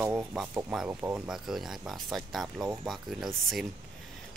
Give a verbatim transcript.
bà phục mại bà phôn bà cơ nhai bà sạch tạp lô bà cứ nấu xin